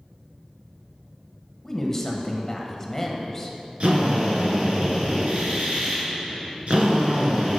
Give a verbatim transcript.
We knew something about his manners.